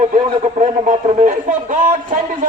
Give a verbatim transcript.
దేవునికి ప్రేమ మాత్రమే. God sent his